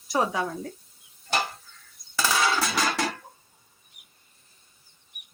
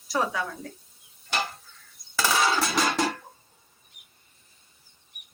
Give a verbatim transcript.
చూద్దామండి.